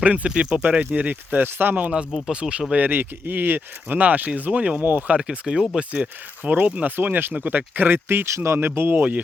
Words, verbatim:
принципі, попередній рік теж саме у нас був посушливий рік. І в нашій зоні, в умовах Харківської області, хвороб на соняшнику так критично не було їх.